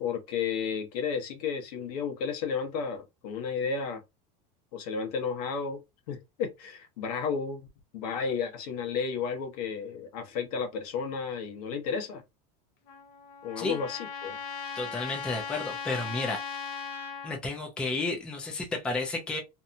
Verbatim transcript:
porque quiere decir que si un día Bukele se levanta con una idea o se levanta enojado, bravo, va y hace una ley o algo que afecta a la persona y no le interesa. Pongámoslo así, pues. Totalmente de acuerdo, pero mira, me tengo que ir, no sé si te parece que